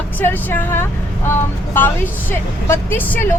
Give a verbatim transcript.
अक्षरशः बावीसशे बत्तीसशे लोक